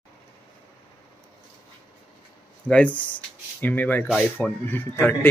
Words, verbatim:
guys इनमें भाई का आईफोन थर्टी